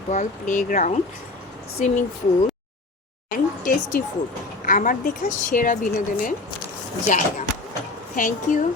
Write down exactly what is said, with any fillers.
Ball, playground, swimming pool and tasty food আমার দেখা সেরা বিনোদনের জায়গা। Thank you.